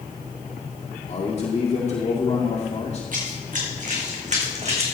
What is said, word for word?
Are we to leave them to overrun our forest?